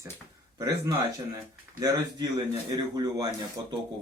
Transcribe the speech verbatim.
призначене для розділення і регулювання потоку